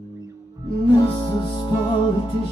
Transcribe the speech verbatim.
Missus Politician.